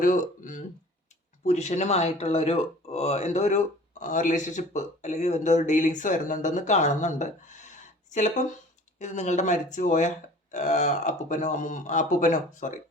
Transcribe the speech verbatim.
ഒരു പുരുഷനുമായിട്ടുള്ളൊരു എന്തോ ഒരു റിലേഷൻഷിപ്പ് അല്ലെങ്കിൽ എന്തോ ഒരു ഡീലിങ്സ് വരുന്നുണ്ടെന്ന് കാണുന്നുണ്ട്. ചിലപ്പം ഇത് നിങ്ങളുടെ മരിച്ചു പോയ അപ്പൂപ്പനോ അമ്മ അപ്പൂപ്പനോ സോറി